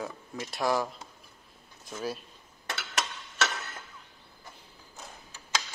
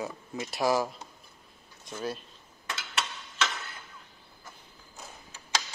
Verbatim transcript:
মিঠা, sorry.